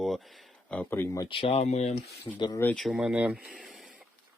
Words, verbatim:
приймачами. До речі, у мене